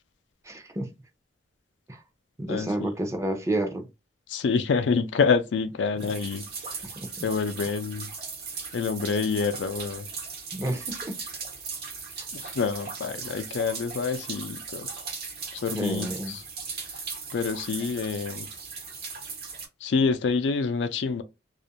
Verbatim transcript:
De esa agua Así. que sabe a fierro. Sí, marica, sí, caen ahí. Se vuelven el hombre de hierro, weón. No, paila, hay que darle suavecito. Eh, Sorbillos. Pero sí, eh, sí, esta D J es una chimba.